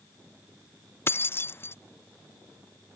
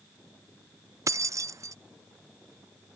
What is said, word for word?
(no speech)